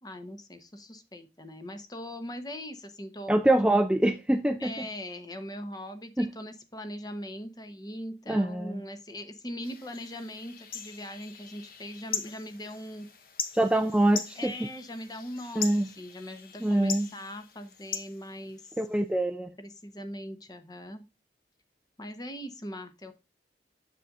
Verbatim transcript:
Ai, não sei, sou suspeita, né, mas tô mas é isso, assim, É o tô teu hobby. é, é o meu hobby e tô nesse planejamento aí, Aham. então esse esse mini planejamento aqui de viagem que a gente fez já já me deu um Já dá um norte. é, já me dá um norte, assim, já me ajuda a É, é. começar a fazer Ter mais uma ideia. precisamente aham. Mas é isso, Marta, eu